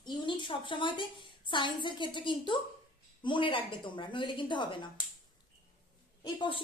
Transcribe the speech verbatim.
Unit সবসময়তে সায়েন্সের ক্ষেত্রে কিন্তু মনে রাখবে তোমরা, নইলে কিন্তু হবে না। এই